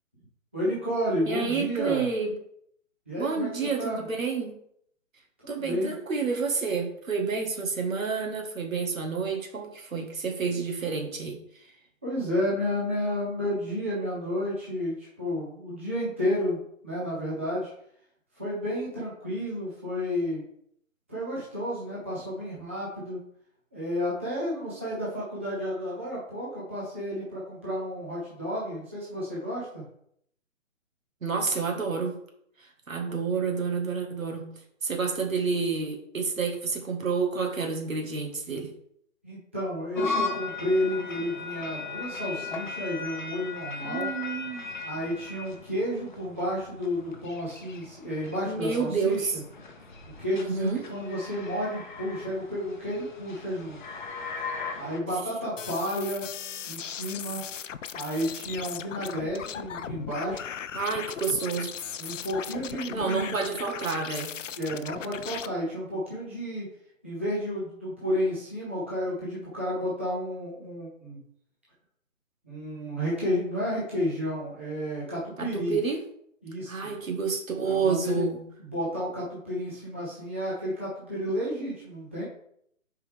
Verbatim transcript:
Oi, Nicole, E bom aí, dia. Clay? E aí, como Bom é que você dia, tudo tá? bem? Tô Tudo bem, bem? tranquilo. E você? Foi bem sua semana? Foi bem sua noite? Como que foi? O que você fez de diferente aí? Pois é, minha, minha, meu dia, minha noite, tipo, o dia inteiro, né, na verdade, foi bem tranquilo, foi, foi gostoso, né? Passou bem rápido. É, até eu saí da faculdade agora há pouco, eu passei ali para comprar um hot dog. Não sei se você gosta. Nossa, eu adoro. Adoro, adoro, adoro, adoro. Você gosta dele? Esse daí que você comprou, qual que eram os ingredientes dele? Então, esse eu comprei, ele, ele vinha duas salsichas, aí veio um molho normal. Hum, Aí tinha um queijo por baixo do, do pão, assim, é, embaixo da meu salsicha. Deus. O queijo, você, Uhum. quando você morde, puxa, aí o queijo puxa junto. Aí batata palha em cima. Aí tinha um vinagrete embaixo. Ai, que gostoso. Um pouquinho de, Não, não de- pode faltar, velho. é, não pode faltar. Aí tinha um pouquinho de, em vez de, do purê em cima, o cara, eu pedi pro cara botar um, um, um, um reque, não é requeijão, é catupiry. Catupiry? Isso. Ai, que Aí você gostoso. botar o catupiry em cima assim, é aquele catupiry legítimo, não tem?